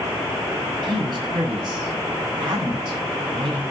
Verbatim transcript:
and was courteous, gallant, ready